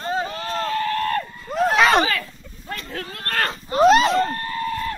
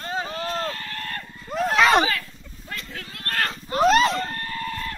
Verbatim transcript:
ไม่ถึงแล้วนะ